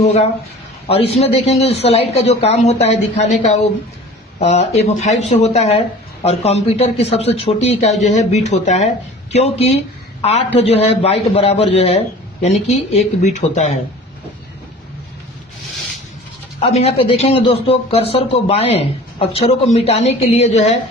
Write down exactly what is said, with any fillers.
होगा। और इसमें देखेंगे स्लाइड का जो काम होता है दिखाने का वो एफ फाइव से होता है और कंप्यूटर की सबसे छोटी इकाई जो है बीट होता है, क्योंकि आठ जो है बाइट बराबर जो है यानी कि एक बीट होता है। अब यहाँ पे देखेंगे दोस्तों कर्सर को बाएं अक्षरों को मिटाने के लिए जो है